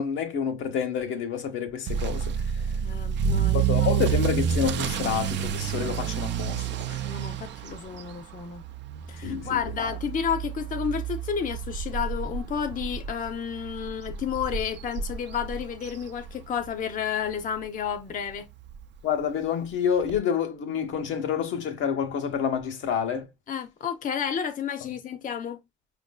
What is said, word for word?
non è che uno pretende che debba sapere queste cose. Eh, no, a volte sembra che siano frustrati, i professori lo facciano apposta. No, infatti lo sono, lo sono. Sì, guarda, sì, ti dirò che questa conversazione mi ha suscitato un po' di um, timore e penso che vado a rivedermi qualche cosa per uh, l'esame che ho a breve. Guarda, vedo anch'io, io devo, mi concentrerò sul cercare qualcosa per la magistrale. Eh, ok, dai, allora semmai ci risentiamo.